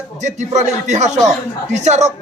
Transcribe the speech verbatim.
যে ত্ৰিপুৰাৰ ইতিহাসত টিচাৰক